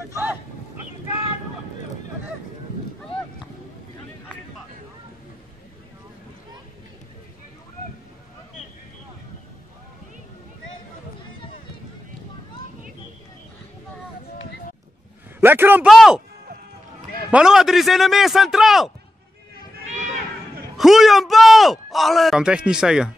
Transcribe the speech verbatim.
Lekker aan bal! Manoa, er is een meer centraal! Goeie bal! Alle... Ik kan het echt niet zeggen.